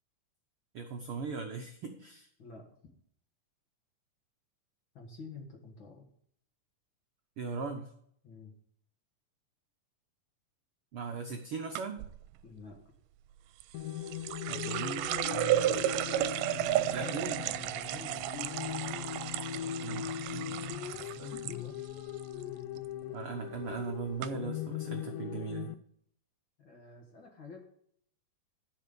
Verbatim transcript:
هي خمسمية ولا ايه؟ لا، خمسين انت كنت أقرب. يا راجل. مم. مع ستين مثلا. لا. أربعين. لا قول. خمسين خمسين. انا انا انا انا بنبهر يا اسطى باسئلتك الجميله دي. آه، أسألك حاجات